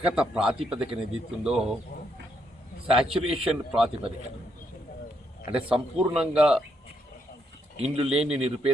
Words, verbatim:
గత ప్రాతిపదికన ఏదైతుందో సాచురేషన్ ప్రాతిపదికన అంటే సంపూర్ణంగా ఇండ్లు లేని నిరుపేద